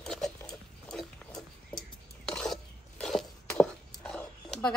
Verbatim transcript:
बघा